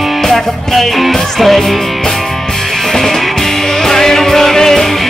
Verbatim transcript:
like a plane stay. I am running